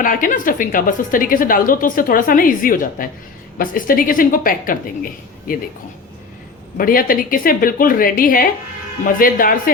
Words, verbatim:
बना के ना स्टफिंग का, बस उस तरीके से डाल दो तो उससे थोड़ा सा ना ईजी हो जाता है। बस इस तरीके से इनको पैक कर देंगे। ये देखो बढ़िया तरीके से बिल्कुल रेडी है, मज़ेदार से